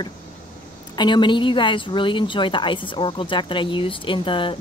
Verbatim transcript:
I know many of you guys really enjoyed the Isis Oracle deck that I used in the